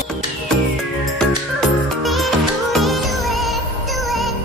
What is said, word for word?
(no speech)